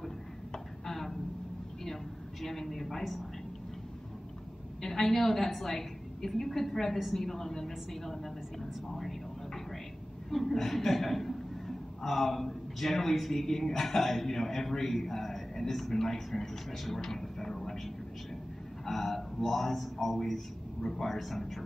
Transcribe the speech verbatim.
um, you know, jamming the advice line. And I know that's like, if you could thread this needle and then this needle and then this even smaller needle, that would be great. um, generally speaking, uh, you know, every, uh, and this has been my experience, especially working with the Federal Election Commission, uh, laws always require some interpretation.